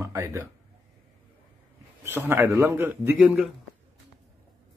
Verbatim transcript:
Aida soxna Aida lan nga jigéen nga